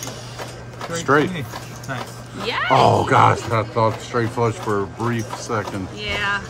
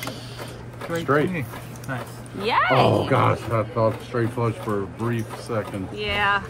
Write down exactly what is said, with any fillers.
Straight. Straight. Nice. Yay! Oh gosh, I thought straight flush for a brief second. Yeah.